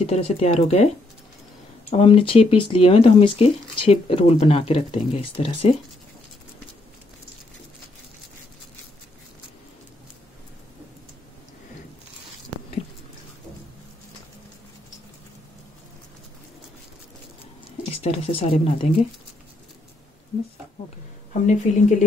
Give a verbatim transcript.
अच्छी तरह से तैयार हो गए। अब हमने छह पीस लिए हुए तो हम इसके छह रोल बना के रख देंगे इस तरह से। इस तरह से सारे बना देंगे बस। ओके, हमने फिलिंग के लिए